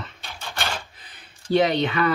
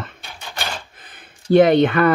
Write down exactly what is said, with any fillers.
Yeah, you have.